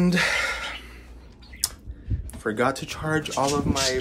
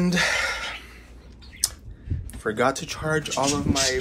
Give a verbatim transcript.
And forgot to charge all of my